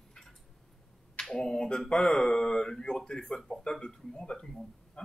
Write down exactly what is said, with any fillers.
On ne donne pas euh, le numéro de téléphone portable de tout le monde à tout le monde.